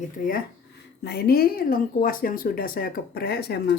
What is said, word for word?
gitu ya. Nah ini lengkuas yang sudah saya geprek saya masuk